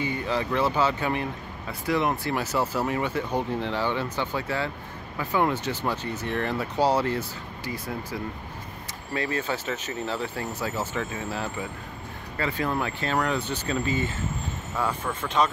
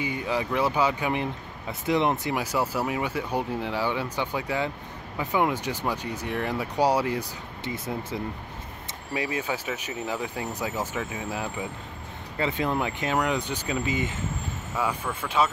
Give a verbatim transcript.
uh, GorillaPod coming. I still don't see myself filming with it, holding it out and stuff like that. My phone is just much easier, and the quality is decent, and maybe if I start shooting other things, like I'll start doing that, but I got a feeling my camera is just going to be uh, for photography.